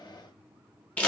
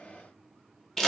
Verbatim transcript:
(no speech)